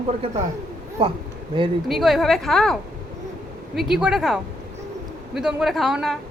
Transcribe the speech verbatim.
করে খেতে হয় বাহ ভেরি গুড। তুমি কো এভাবে খাও? তুমি কি করে খাও? তুমি দম করে খাও না?